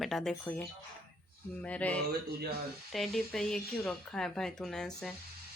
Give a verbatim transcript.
बेटा देखो ये मेरे टेडी पे ये क्यों रखा है भाई तूने ऐसे?